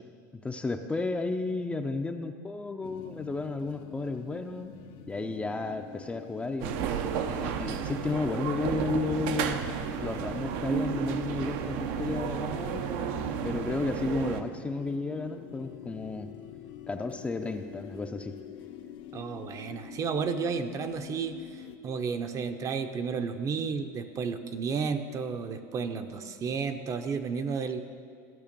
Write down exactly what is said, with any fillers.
Entonces después ahí aprendiendo un poco, me tocaron algunos jugadores buenos y ahí ya empecé a jugar y sí que no me acuerdo cuáles eran los, los rangos que habían en el mismo directo que quería ganar, pero creo que así como lo máximo que llegué a ganar fueron como catorce de treinta, una cosa así. Oh, buena. Sí, me acuerdo que iba entrando así, como que, no sé, entráis primero en los mil, después en los quinientos, después en los doscientos, así dependiendo del,